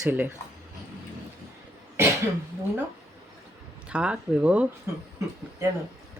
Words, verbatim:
ছেলে থাকবে গো।